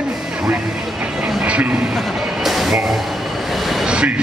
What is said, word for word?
Three, two, one, cease.